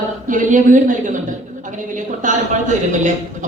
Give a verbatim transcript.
വലിയ വീട് നൽകുന്നുണ്ട്. അങ്ങനെ വലിയ കൊട്ടാരം പഴുത്തു തരുന്നില്ലേ?